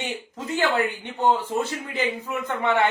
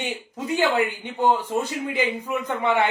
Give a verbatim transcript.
പുതിയ വഴി ഇനിയിപ്പോ സോഷ്യൽ മീഡിയ ഇൻഫ്ലുവൻസർമാരായി